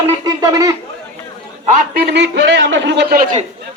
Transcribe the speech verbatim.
তিনটা মিনিট আর তিন মিনিট ধরে আমরা শুরু করতে চলেছি।